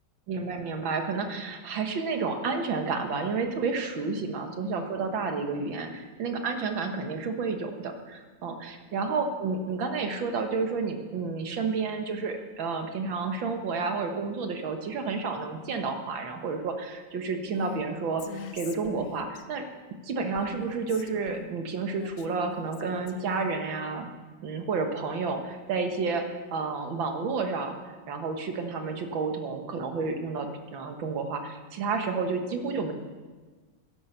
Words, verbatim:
明白明白，可能还是那种安全感吧，因为特别熟悉嘛，从小说到大的一个语言，那个安全感肯定是会有的。哦，然后你你刚才也说到，就是说你你身边就是呃平常生活呀或者工作的时候，其实很少能见到华人，或者说就是听到别人说这个中国话。那基本上是不是就是你平时除了可能跟家人呀，嗯或者朋友在一些呃网络上。然后去跟他们去沟通，可能会用到呃中国话，其他时候就几乎就没有。